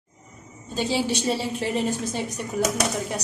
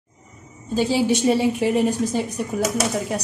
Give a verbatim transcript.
देखिए एक डिश ले लेंगे, ट्रे लेने, इसमें से इसे खुला खुला करके